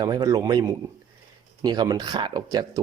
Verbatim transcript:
ทำให้พัดลมไม่หมุนนี่ครับมันขาดออกจากตัว